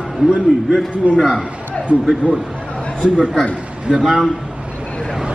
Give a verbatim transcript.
Nguyên ủy viên Trung ương Đảng, Chủ tịch Hội Sinh vật cảnh Việt Nam